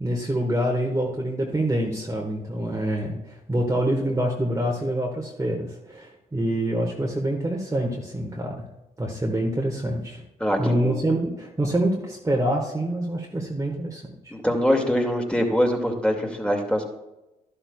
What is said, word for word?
nesse lugar aí do autor independente, sabe? Então é botar o livro embaixo do braço e levar para as feiras. E eu acho que vai ser bem interessante, assim, cara. Vai ser bem interessante. Ah, que... não, sei, não sei muito o que esperar, assim, mas eu acho que vai ser bem interessante. Então nós dois vamos ter boas oportunidades para finais próximos.